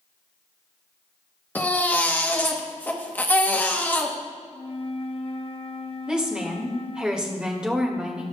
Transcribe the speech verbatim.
This man, Harrison Van Doren by name,